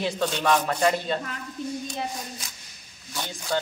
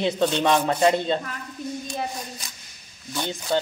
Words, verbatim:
तो दिमाग में चढ़ेगा बीस पर